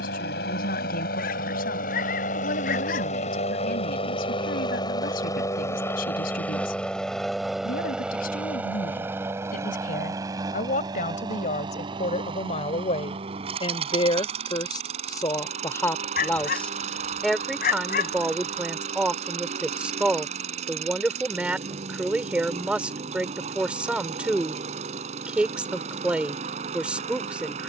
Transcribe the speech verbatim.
Judy was not game portion herself, but one of the waiting maids or handmaidens who carry about the lesser good things that she distributes. The other looked extremely gloomy. It was Karen. I walked down to the yards a quarter of a mile away, and there first saw the hop louse. Every time the ball would glance off from the thick skull, the wonderful mat of curly hair must break before some, too. Cakes of clay, where spooks and